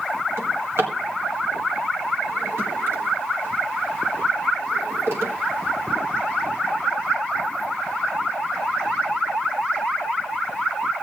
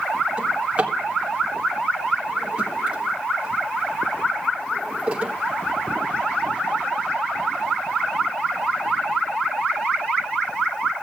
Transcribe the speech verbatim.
(no speech)